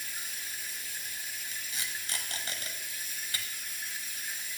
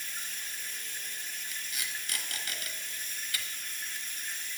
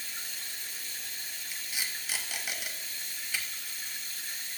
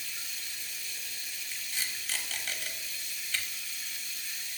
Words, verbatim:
(no speech)